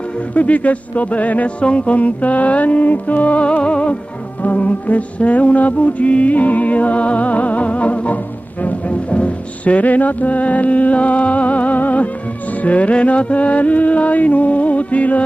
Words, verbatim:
di che sto bene e son contento, anche se è una bugia. Serenatella, serenatella inutile,